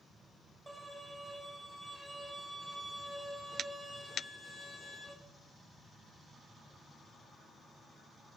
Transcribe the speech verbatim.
(no speech)